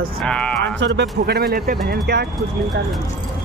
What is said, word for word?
पाँच सौ रुपये फुकट में लेते, बहन क्या कुछ मिलता नहीं।